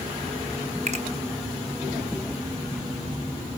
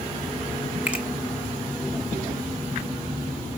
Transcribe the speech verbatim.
(no speech)